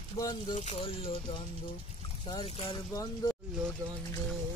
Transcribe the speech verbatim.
বন্ধ করলো দ্বন্দ্ব, সরকার বন্ধ করলো দ্বন্দ্ব।